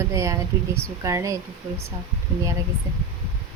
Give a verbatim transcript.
এইটো দিছোঁ কাৰণে এইটো ফুল চাওক ধুনীয়া লাগিছে।